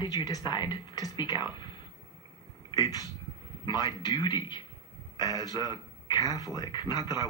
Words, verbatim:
Did you decide to speak out? It's my duty as a Catholic. Not that I